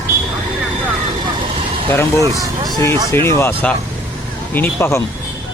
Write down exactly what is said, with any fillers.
Perambur Sri Srinivasa இனிப்பகம்